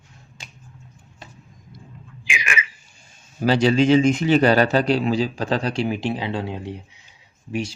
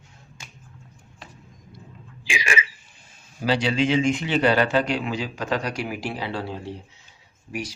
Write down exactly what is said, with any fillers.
जी sir. मैं जल्दी जल्दी इसीलिए कह रहा था कि मुझे पता था कि मीटिंग एंड होने वाली है बीच